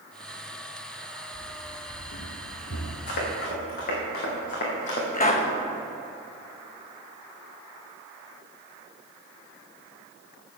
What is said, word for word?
(no speech)